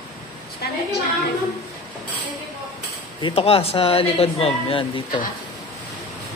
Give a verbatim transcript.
Dito ka sa likod, ma'am. Yan, dito.